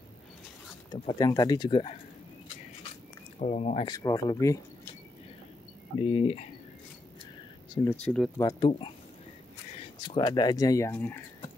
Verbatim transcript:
Tempat yang tadi juga kalau mau explore lebih di sudut-sudut batu suka ada aja yang